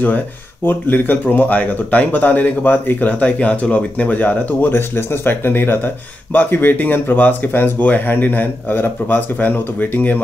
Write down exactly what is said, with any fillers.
जो है वो लिरिकल प्रोमो आएगा। तो टाइम बता देने के बाद एक रहता है कि हाँ चलो अब इतने बजे आ रहा है, तो वो रेस्टलेसनेस फैक्टर नहीं रहता है। बाकी वेटिंग एंड प्रभास के fans go hand in hand. अगर आप प्रभास के फैन हो तो वेटिंग है